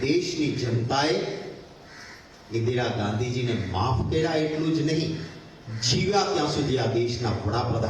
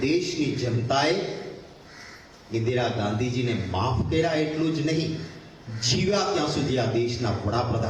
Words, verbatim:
દેશની જનતાએ ઇન્દિરા ગાંધીજીને માફ કર્યા એટલું જ નહીં, જીવ્યા ત્યાં સુધી આ દેશના વડાપ્રધાન